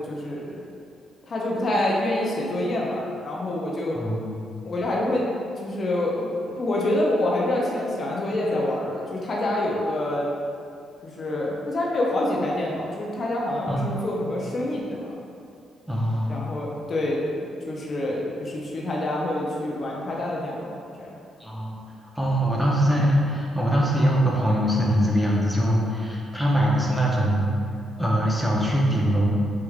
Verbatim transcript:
就是他就不太愿意写作业嘛，然后我就我就还是会就是我觉得我还是要写写完作业再玩的，就是他家有个就是他家里面有好几台电脑，就是他家好像是做什么生意的嘛，啊，然后对，就是就是去他家会去玩他家的电脑这样。哦哦，我当时在，我当时也有个朋友是你这个样子，就他买的是那种呃小区顶楼，